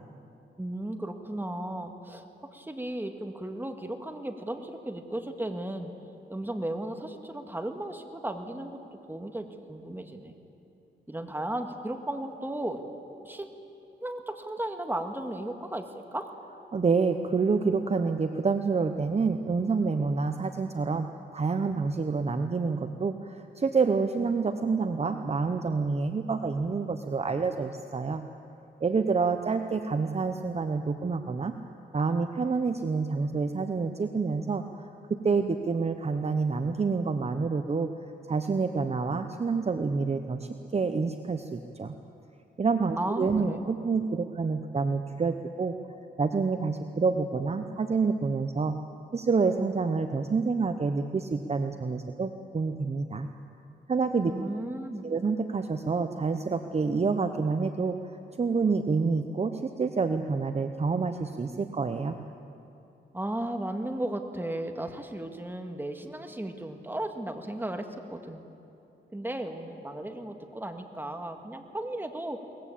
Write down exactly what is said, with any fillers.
음, 그렇구나. 확실히 좀 글로 기록하는 게 부담스럽게 느껴질 때는 음성 메모나 사진처럼 다른 방식으로 남기는 것도 도움이 될지 궁금해지네. 이런 다양한 기록 방법도 신앙적 성장이나 마음 정리에 효과가 있을까? 어, 네, 글로 기록하는 게 부담스러울 때는 음성 메모나 사진처럼 다양한 방식으로 남기는 것도 실제로 신앙적 성장과 마음 정리에 효과가 있는 것으로 알려져 있어요. 예를 들어 짧게 감사한 순간을 녹음하거나 마음이 편안해지는 장소의 사진을 찍으면서 그때의 느낌을 간단히 남기는 것만으로도 자신의 변화와 신앙적 의미를 더 쉽게 인식할 수 있죠. 이런 아, 방식은 그래? 꾸준히 기록하는 부담을 줄여주고 나중에 다시 들어보거나 사진을 보면서 스스로의 성장을 더 생생하게 느낄 수 있다는 점에서도 도움이 됩니다. 편하게 느끼는 음. 방식을 선택하셔서 자연스럽게 이어가기만 해도 충분히 의미 있고 실질적인 변화를 경험하실 수 있을 거예요. 아, 맞는 것 같아. 나 사실 요즘 내 신앙심이 좀 떨어진다고 생각을 했었거든. 근데 오늘 말해준 거 듣고 나니까 그냥 평일에도